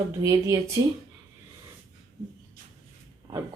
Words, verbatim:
ধুয়ে দিয়েছি। আর